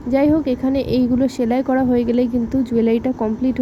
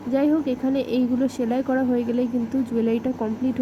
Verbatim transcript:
যাই হোক, এখানে এইগুলো সেলাই করা হয়ে গেলেই কিন্তু জুয়েলারিটা কমপ্লিট